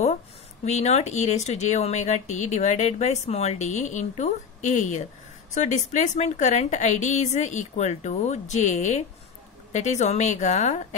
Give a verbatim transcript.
V naught e raised to j omega t divided by small d into a here. So displacement current I D is equal to j, that is omega